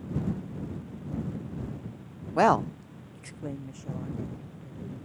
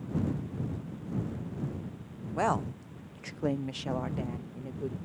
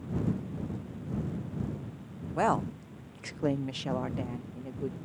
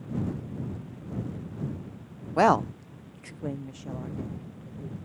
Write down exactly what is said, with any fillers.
Well, exclaimed Michel Ardan in a good